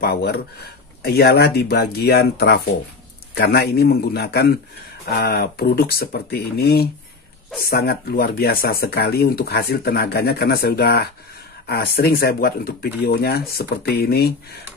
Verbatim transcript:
power ialah di bagian trafo, karena ini menggunakan uh, produk seperti ini sangat luar biasa sekali untuk hasil tenaganya, karena saya sudah uh, sering saya buat untuk videonya seperti ini.